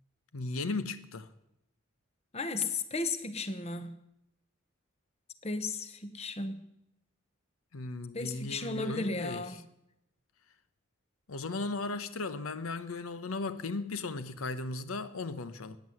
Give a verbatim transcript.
Yeni mi çıktı? Aynen, Space Fiction mı? Space Fiction. Hmm, Space Fiction bildiğim bir olabilir oyun ya. değil. O zaman onu araştıralım. Ben bir hangi oyun olduğuna bakayım. Bir sonraki kaydımızda onu konuşalım.